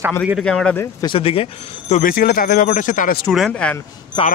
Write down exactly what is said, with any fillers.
আমাদেরকে একটু ক্যামেরা দে ফেসের দিকে। তো বেসিক্যালি তাদের ব্যাপারটা হচ্ছে তারা স্টুডেন্ট অ্যান্ড তারা